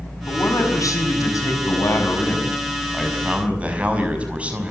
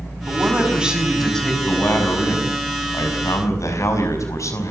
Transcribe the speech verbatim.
But when I proceeded to take the ladder in, I found that the halyards were somehow